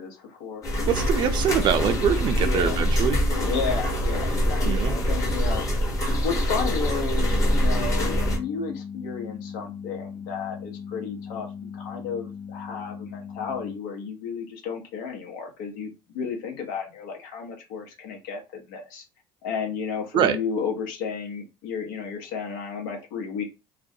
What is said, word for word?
This before. What's to be upset about? Like, we're gonna get there eventually. Yeah, yeah, exactly. Mm-hmm. What's fun is, you know, you experience something that is pretty tough, you kind of have a mentality where you really just don't care anymore, because you really think about it and you're like, how much worse can it get than this? And, you know, for right. you overstaying, you're, you know, you're staying on an island by three weeks.